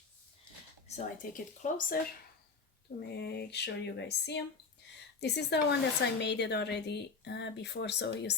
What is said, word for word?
So I take it closer to make sure you guys see them. This is the one that I made it already uh, before, so you